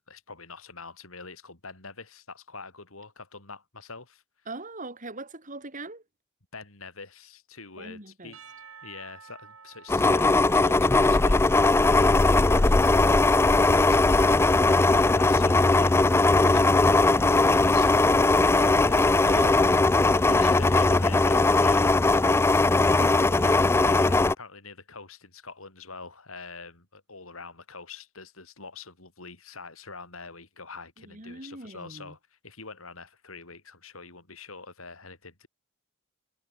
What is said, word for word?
it's probably not a mountain really. It's called Ben Nevis. That's quite a good walk. I've done that myself. Oh, okay. What's it called again? Ben Nevis. Two Ben words. Nevis. Be, yeah. So, so it's. Near the coast in Scotland as well, um, all around the coast. There's there's lots of lovely sites around there where you can go hiking and doing stuff as well. So if you went around there for three weeks, I'm sure you wouldn't be short of uh, anything to